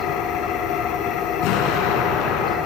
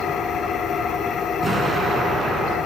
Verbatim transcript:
(no speech)